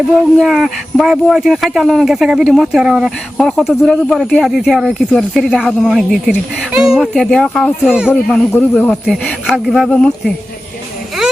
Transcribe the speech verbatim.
ভাই বউ আছে খাই চালানো গেছে বিটি মস্তি আর কত দূরে পরে টিয়া দিতে আর কিছু আর ফেরি টাকা তোমার দিতে মস্তি দেওয়া খাওয়া গরিব মানুষ গরিব হচ্ছে খাল কিভাবে মস্তি